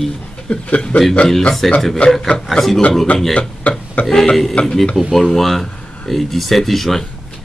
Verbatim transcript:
deux mille sept à Sino Robigny et mi pour Bolloin dix-sept juin